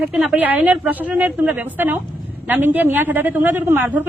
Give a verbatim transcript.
থাকতে না পারি আইনের প্রশাসনের তোমরা ব্যবস্থা নাও। নামদিন দিয়ে মিয়া খেদাতে তোমরা যেরকম মারধর